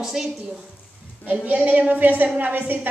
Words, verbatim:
sitio. El viernes yo me fui a hacer una visita